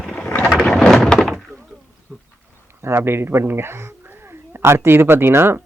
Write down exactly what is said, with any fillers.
அதை அப்படி எடிட் பண்ணிங்க. அடுத்து இது பார்த்தீங்கன்னா